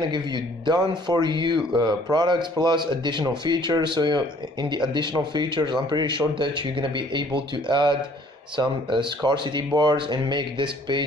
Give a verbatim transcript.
give you done for you uh, products plus additional features. So you know, in the additional features, I'm pretty sure that you're gonna be able to add some uh, scarcity bars and make this page